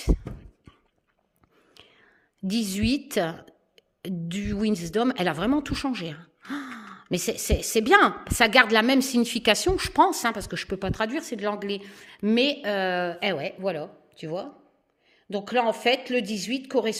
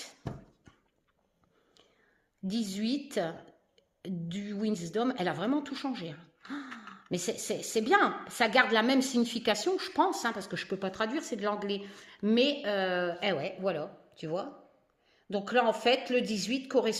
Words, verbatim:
dix-huit du Wisdom. Elle a vraiment tout changé. Mais c'est bien. Ça garde la même signification, je pense, hein, parce que je ne peux pas traduire, c'est de l'anglais. Mais, euh, eh ouais, voilà, tu vois. Donc là, en fait, le dix-huit correspond